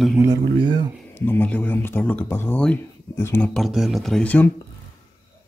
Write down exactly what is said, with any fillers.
Es muy largo el video, nomás le voy a mostrar lo que pasó hoy. Es una parte de la tradición.